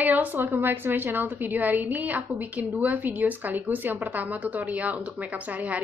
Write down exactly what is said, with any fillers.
Hai girls, welcome back to my channel. Untuk video hari ini aku bikin dua video sekaligus. Yang pertama tutorial untuk makeup sehari-hari,